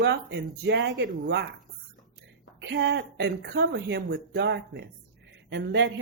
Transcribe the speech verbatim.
rough and jagged rocks, and cover him with darkness, and let him